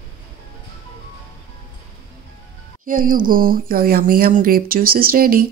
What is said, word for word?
Here you go, your yummy yum grape juice is ready.